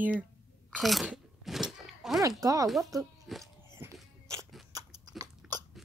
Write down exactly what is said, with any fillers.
Here, take. Oh my god, what the?